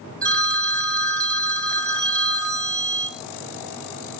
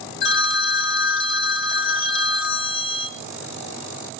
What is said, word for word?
(no speech)